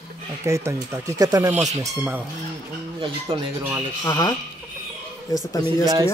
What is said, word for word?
Ok, Toñito. ¿Aquí qué tenemos, mi estimado? Un, un gallito negro, Alex. Ajá. Este también ya es cría.